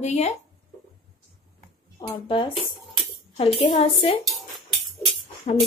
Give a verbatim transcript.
गई है और बस हल्के हाथ से हम